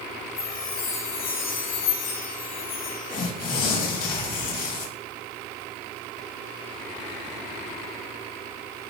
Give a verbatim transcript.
(no speech)